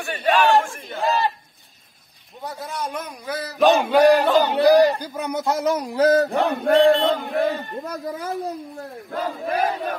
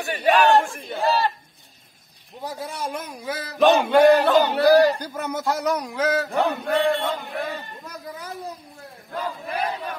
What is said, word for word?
Bubagara long live, long live, long live. Pipramatha long live, long live, long live. Bubagara long live, long live.